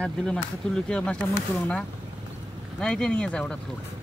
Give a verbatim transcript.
দিল মাছটা তুললো কি মাছটা মুই তুলো না না এটা নিয়ে যা ওটা থোক